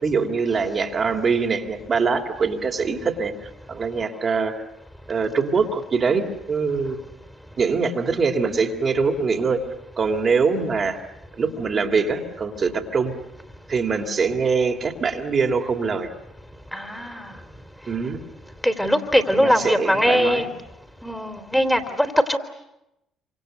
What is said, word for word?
Ví dụ như là nhạc R and B nè, nhạc ballad của những ca sĩ thích nè, hoặc là nhạc, ờ, ờ, Trung Quốc hoặc gì đấy. Ừm, những nhạc mình thích nghe thì mình sẽ nghe trong lúc nghỉ ngơi. Còn nếu mà lúc mình làm việc á, cần sự tập trung thì mình sẽ nghe các bản piano không lời. À. Ừm. Kể cả lúc kể cả lúc Nó làm việc sẽ mà thoải nghe mái. ừm, nghe nhạc vẫn tập trung